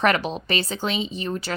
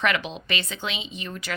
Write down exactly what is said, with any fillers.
credible. Basically, you just